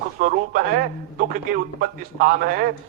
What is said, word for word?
स्वरूप है, दुख के उत्पत्ति स्थान है,